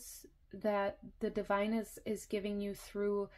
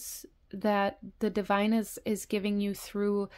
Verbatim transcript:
that the divine is is giving you through